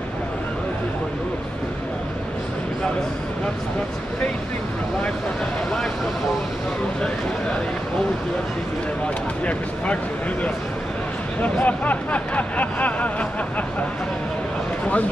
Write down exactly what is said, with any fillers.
That's, that's, that's a key thing for a livestock. A livestock board they always do everything in their life. Yeah, because factory, do that.